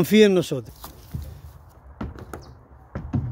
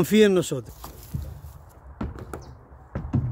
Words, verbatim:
فيه النشود.